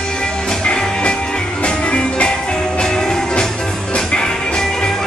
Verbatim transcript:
(no speech)